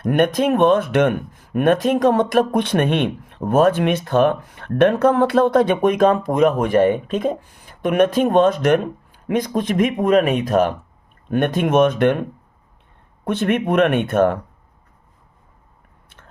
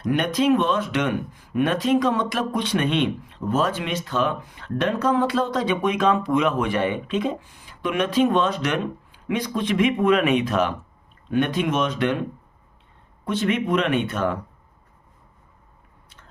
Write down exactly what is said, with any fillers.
Nothing was done. Nothing का मतलब कुछ नहीं, वॉज मिस था, डन का मतलब होता है जब कोई काम पूरा हो जाए, ठीक है। तो नथिंग वॉज डन मीन्स कुछ भी पूरा नहीं था। नथिंग वॉज डन, कुछ भी पूरा नहीं था।